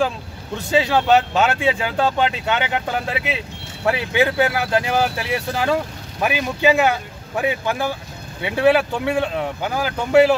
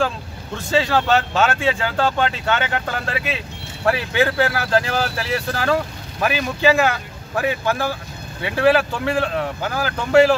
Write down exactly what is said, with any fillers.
కృషి చేసిన భారతీయ జనతా పార్టీ కార్యకర్తలందరికీ మరి పేరు పేరున ధన్యవాదాలు తెలియజేస్తున్నాను. మరి ముఖ్యంగా మరి పంతొమ్మిది రెండు వేల తొమ్మిదిలో పంతొమ్మిది వందల తొంభైలో